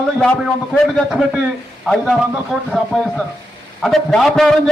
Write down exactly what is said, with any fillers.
యాభై వంద కోట్లు ఖర్చు పెట్టి ఐదారు వందల కోట్లు సంపాదిస్తారు. అంటే వ్యాపారం